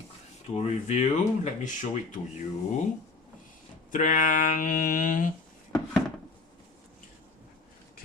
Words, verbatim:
To review, let me show it to you. Ta-da!